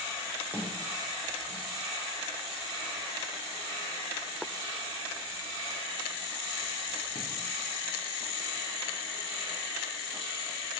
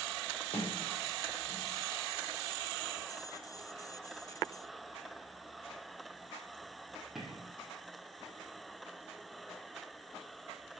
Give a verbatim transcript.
(no speech)